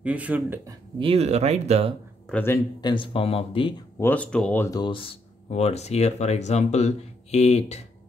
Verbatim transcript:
you should give write the present tense form of the words to all those words. Here for example, ate,